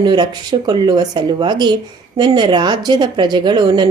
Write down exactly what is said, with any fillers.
ರಕ್ಷಿಸಿಕೊಳ್ಳುವ ಸಲುವಾಗಿ ನನ್ನ ರಾಜ್ಯದ ಪ್ರಜೆಗಳು ನನ್ನ